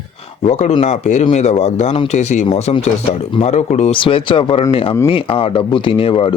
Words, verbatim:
ఒకడు నా పేరు మీద వాగ్దానం చేసి మోసం చేస్తాడు, మరొకడు స్వేచ్ఛాపరుణ్ణి అమ్మి ఆ డబ్బు తినేవాడు.